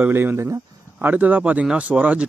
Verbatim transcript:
விலை வந்துங்க. அடுத்ததாக பார்த்தீங்கன்னா ஸ்வராஜ்